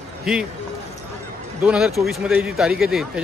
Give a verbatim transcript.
ही दोन हजार चोवीसमध्ये जी तारीख येते